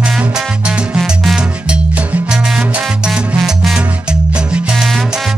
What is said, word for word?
(no speech)